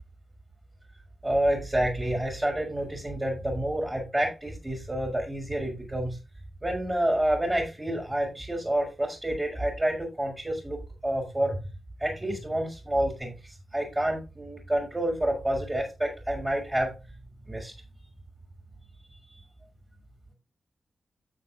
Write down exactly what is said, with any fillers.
Uh, exactly. I started noticing that the more I practice this, uh, the easier it becomes. When uh, uh, when I feel anxious or frustrated, I try to conscious look uh, for at least one small things I can't mm, control for a positive aspect I might have missed.